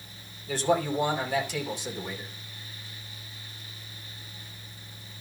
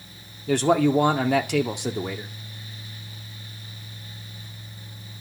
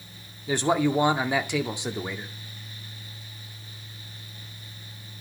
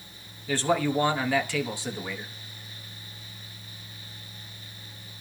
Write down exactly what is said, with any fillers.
There's what you want on that table, said the waiter.